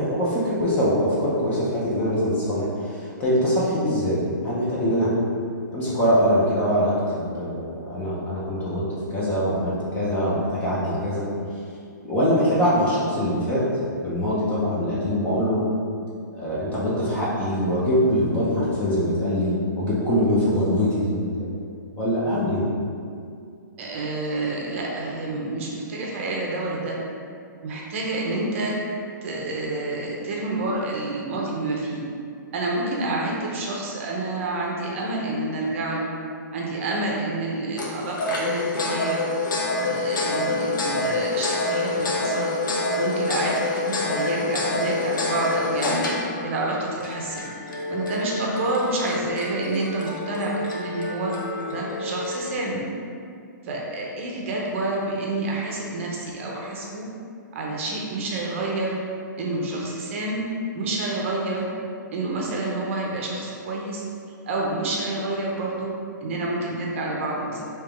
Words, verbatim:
هو فكرة كويسة وأفكار كويسة في حتّة إن أنا مثلًا تتصلّح. طيب التصلُّح دي إزاي؟ هل محتاج إن أنا أمسك ورقة وقلم كده وأقعد أكتب آه، أنا أنا كنت غلطت في كذا وعملت كذا ومحتاج أعدِّل كذا، والّا محتاج أقعد مع الشخص اللي فات الماضي طبعًا القديم وأقول له آآ أنت غلطت في حقي وأجيب البطن حرفيًا زي ما بيتقال لي، وأجيب كل من في جربتي ال والّا أعمل إيه؟ آآ لأ، هي م مش محتاجة الحقيقة لا ده ولا ده، محتاجة إن أنت ت آآ ترمي ورا الماضي بما فيه. أنا ممكن أعاتب شخص أنا عندي أمل إن أنا أرجع له، عندي أمل إن ال العلاقة بيننا تتغيّر، آآ يعني ال الاشتباكات اللي حصلت ممكن عادي جدًا يرجع نرجع لبعض أو يعني العلاقة تتحسّن. وأنت مش طالباه ومش عايزاه لإن أنت مقتنع بتقول إن هو ده شخص سام. فإيه الجدوى بإني أحاسب نفسي أو أحاسبه على شيء مش هيغيّر إنه شخص سام، مش هيغيّر إنه مثلًا هو هيبقى شخص كويس، أو مش هيغيّر برضه إننا ممكن نرجع لبعض مثلًا.